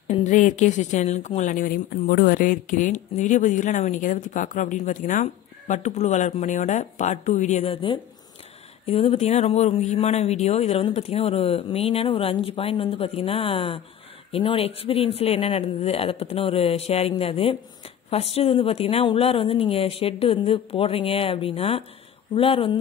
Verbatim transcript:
இன்றைய இயற்கை சேனலுக்கு உங்கள் அனைவரையும் அன்போடு வரவேற்கிறேன். இந்த வீடியோ பதிவில் நம்ம இன்றைக்கி எதை பற்றி பார்க்குறோம் அப்படின்னு பார்த்தீங்கன்னா, பட்டுப்புழு வளர்ப்பு பணியோட பார்ட் டூ வீடியோ தான் அது. இது வந்து பார்த்திங்கன்னா ரொம்ப ஒரு முக்கியமான வீடியோ. இதில் வந்து பார்த்திங்கன்னா ஒரு மெயினான ஒரு அஞ்சு பாயிண்ட் வந்து பார்த்திங்கன்னா என்னோடய எக்ஸ்பீரியன்ஸில் என்ன நடந்தது அதை பற்றின ஒரு ஷேரிங் தான் அது. ஃபஸ்ட்டு இது வந்து பார்த்திங்கன்னா, உள்ளார வந்து நீங்கள் ஷெட்டு வந்து போடுறீங்க அப்படின்னா உள்ளார வந்து